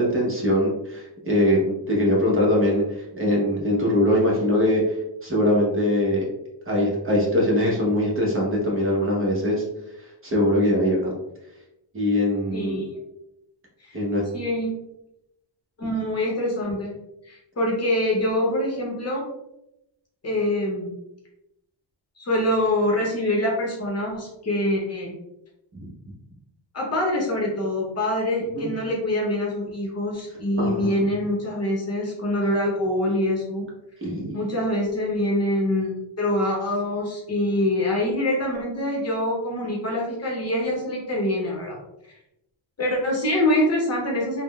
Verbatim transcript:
atención. Eh, te quería preguntar también, en, en tu rubro, me imagino que seguramente hay, hay situaciones que son muy estresantes también algunas veces, seguro que hay, ¿verdad? Y en, Y en nue- sí, muy estresante. Porque yo, por ejemplo, eh, suelo recibirle a personas que, a padres sobre todo, padres que Ujú. no le cuidan bien a sus hijos y Ajá. vienen muchas veces con olor a alcohol y eso. Y, Muchas veces vienen drogados y ahí directamente yo comunico a la fiscalía y ya se le interviene, ¿verdad? Pero sí es muy estresante en ese sentido.